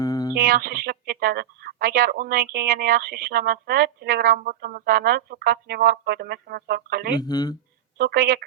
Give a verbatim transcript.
keyin yaxshi ishlab ketadi. Agar undan keyin yana yaxshi ishlamasa, Telegram botimizni ссылкасini yuborib qo'ydim S M S orqali. Ссылкаga